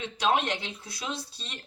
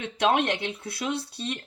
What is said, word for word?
le temps, il y a quelque chose qui